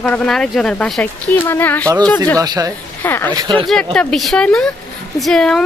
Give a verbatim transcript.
করবেন আরেকজনের বাসায়, কি মানে আশ্চর্য, হ্যাঁ আশ্চর্য একটা বিষয় না যে